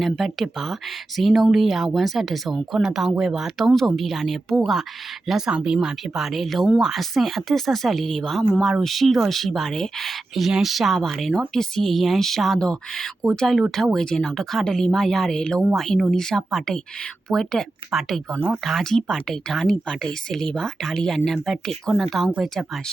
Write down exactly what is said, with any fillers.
နံပါတ်တစ်ပါဈေးနှုန်းလေးရာဝမ်းဆက်တစ်စုံခုနှစ်သောင်းခွဲပါသုံးစုံပြည်တာနဲ့ပို့ကလက်ဆောင်ပေးမှာဖြစ်ပါတယ်လုံးဝအဆင့်အသစ်ဆက်ဆက်လေးတွေပါမမတို့ရှိတော့ရှိပါတယ်အရန်ရှားပါတယ်เนาะပစ္စည်းအရန်ရှားတော့ကိုကြိုက်လို့ထပ်ဝယ်ခြင်းတော့တစ်ခါတလေမှရတယ်လုံးဝအင်ဒိုနီးရှားပါတိတ်ပွဲတက်ပါတိတ်ပေါ့เนาะဓာကြီးပါတိတ်ဓာနီပါတိတ်စစ်လေးပါဒါလေးကနံပါတ်တစ်ခုနှစ်သောင်းခွဲချက်ပါ